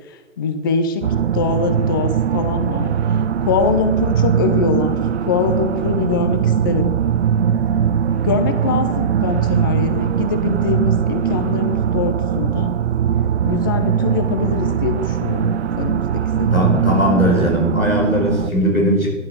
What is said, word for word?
Değişik doğaları, doğası falan var. Kuala Lumpur'u çok övüyorlar. Kuala Lumpur'u bir görmek isterim. Görmek lazım bence her yeri. Gidebildiğimiz imkanlarımız doğrultusunda güzel bir tur yapabiliriz diye düşünüyorum önümüzdeki sene. Tamamdır canım. Ayarlarız. Şimdi benim çık